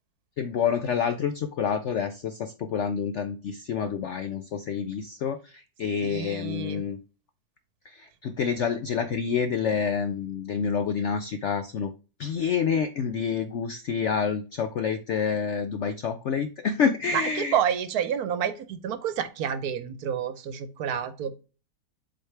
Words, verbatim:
Che buono, tra l'altro il cioccolato adesso sta spopolando un tantissimo a Dubai, non so se hai visto, e Sì, mm, tutte le gial- gelaterie del, del mio luogo di nascita sono piene di gusti al chocolate, eh, Dubai Chocolate. ma che poi, cioè io non ho mai capito, ma cos'è che ha dentro sto cioccolato?